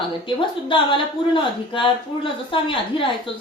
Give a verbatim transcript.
तेव्हा सुद्धा आम्हाला पूर्ण अधिकार, पूर्ण जसं आम्ही आधी राहायचो